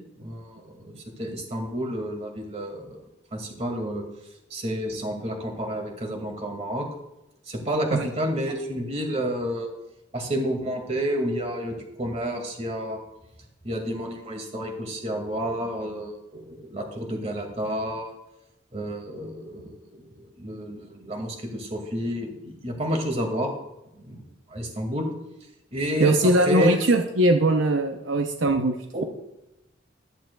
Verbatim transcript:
Heu, c'était Istanbul, heu, la ville, heu, principale, heu, c'est c'est on peut la comparer avec Casablanca au Maroc. C'est pas la Ouais. capitale, mais c'est une ville, heu, assez mouvementée où il y a il y a du commerce, il y a il y a des monuments historiques aussi à voir, heu, la tour de Galata, heu, le le la mosquée de Sophie. Il y a pas mal de choses à voir à Istanbul Il y a et ça aussi la fait nourriture qui est bonne euh, à Istanbul, je trouve.